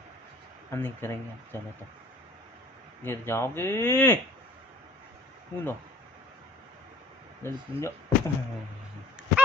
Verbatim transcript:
हम नहीं करेंगे, चलो तो गिर जाओगे। कूदो जल्दी कूदो।